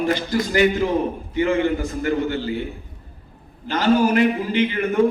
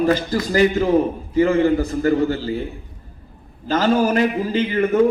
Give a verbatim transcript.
ಒಂದಷ್ಟು ಸ್ನೇಹಿತರು ತೀರೋಗಿರುವಂಥ ಸಂದರ್ಭದಲ್ಲಿ ನಾನು ಅವನೇ ಗುಂಡಿಗಿಳಿದು